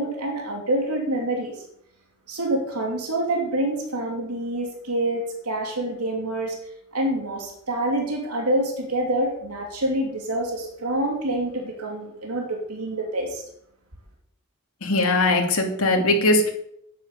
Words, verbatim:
and adulthood memories. So the console that brings families, kids, casual gamers, and nostalgic adults together naturally deserves a strong claim to become, you know, to being the best. Yeah, I accept that because